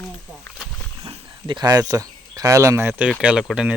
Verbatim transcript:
ते खायचं, खायला नाही तर विकायला कुठे नाही.